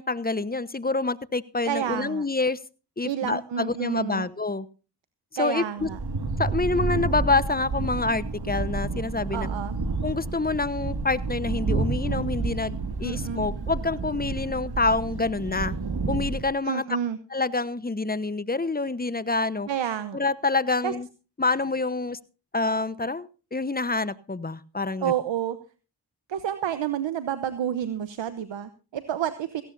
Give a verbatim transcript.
tanggalin yun, siguro magte-take pa yun ng Kaya ilang nga. years if ba Ilang bago niya mm. mabago. So Kaya if gus nga. sa may mga nababasa nga akong mga article na sinasabi na, Oo. kung gusto mo ng partner na hindi umiinom, hindi nag-i-smoke, Mm. 'wag kang pumili nung taong ganon na. Pumili ka ng mga taong Mm. talagang hindi naninigarilyo, hindi nag-aano, Kaya nga. para talagang Kas maano mo yung, um, tara yung hinahanap mo ba, parang ganon. Oo. Kasi ang pangit naman nun na babaguhin mo siya, 'di ba? Eh, pa what if it